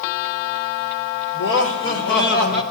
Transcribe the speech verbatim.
(no speech)